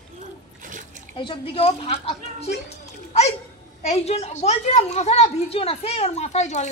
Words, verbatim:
এইসব দিকে ও ভাগ এই এই জন্য বলছি না মাথাটা ভিজিও না, সেই ওর মাথায় জল